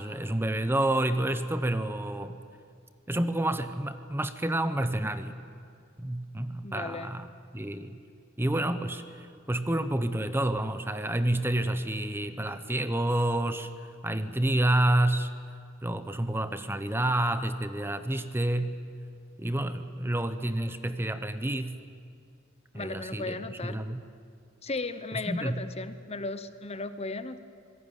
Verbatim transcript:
es un bebedor y todo esto, pero es un poco más, más que nada un mercenario. ¿no? Para, vale. y, y bueno, pues, pues cubre un poquito de todo, vamos. Hay, hay misterios así para ciegos, hay intrigas, luego pues un poco la personalidad, este de la triste, y bueno, luego tiene especie de aprendiz. Vale, me los voy a anotar. Sí, me llama la atención, me los, me los voy a anotar.